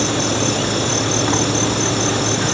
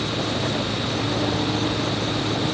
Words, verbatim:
(no speech)